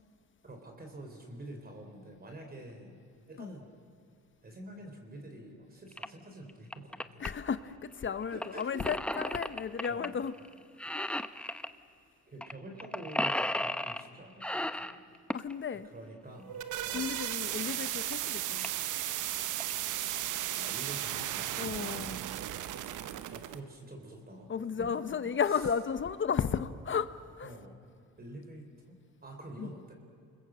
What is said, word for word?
그럼 밖에서 이제 좀비들이 다가오는데 만약에 일단은 내 생각에는 좀비들이 막 십사 층까지는 못 올릴 것 같아. 그치 아무래도 아무리 센 애들이라고 해도 그 벽을 타고 쉽지 않아. 아 근데 그러니까 좀비들이 엘리베이터를 탈 수도 있어. 어. 아, 그거 진짜 무섭다. 어 근데 나 전 얘기하면서 나 좀 소름 돋았어. 어, 엘리베이터? 아 그럼 이건 어때?